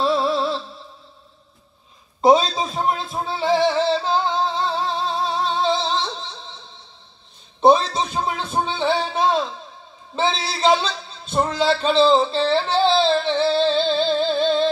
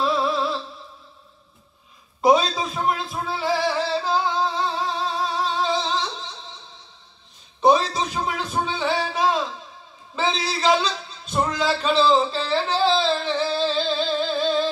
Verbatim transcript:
कोई दुश्मन सुन लेना, कोई दुश्मन सुन लेना, मेरी गल सुन ले खड़ो के ने।